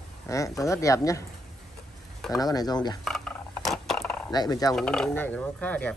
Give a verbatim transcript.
Đấy, rất đẹp nhá. Nó cái này rong đẹp. Đấy, bên trong những cái này nó khá là đẹp.